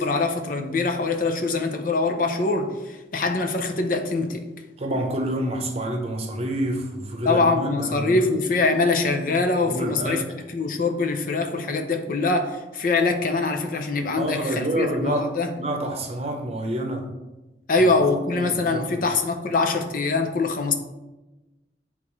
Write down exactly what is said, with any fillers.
عليها فتره كبيره حوالي ثلاث شهور زي ما انت بتقول او اربع شهور لحد ما الفرخه تبدا تنتج. طبعا كل يوم محسوب عليه بمصاريف وفي طبعا بمصاريف وفي عماله شغاله وفي مصاريف اكل وشرب للفراخ والحاجات دي كلها، في علاج كمان على فكره عشان يبقى عندك خلفيه في الموضوع ده. لا تحصينات معينه. ايوه، وكل مثلا في تحصينات كل عشرة ايام، كل خمستاشر